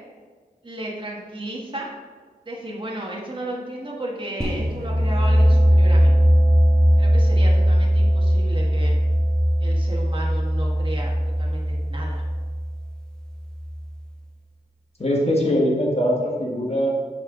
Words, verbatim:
le tranquiliza decir, bueno, esto no lo entiendo porque esto lo ha creado alguien superior a mí. Creo que sería totalmente imposible que el ser humano no crea totalmente nada. ¿Crees que si inventa otra figura